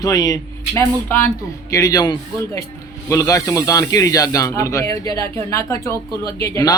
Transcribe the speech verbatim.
ਕਿੱਥੋਂ ਆਈ ਹੈ? मैं मुल्तान तू ਕਿਹੜੀ ਜਾऊं? गुलगश्त गुलगश्त मुल्तान ਕਿਹੜੀ ਜਗ੍ਹਾ? गुलगश्त ਜਿਹੜਾ ਕਿ ਨਾਕਾ ਚੌਕ ਕੋਲ ਅੱਗੇ